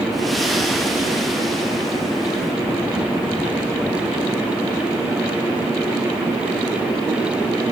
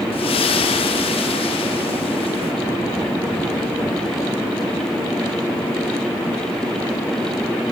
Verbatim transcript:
(no speech)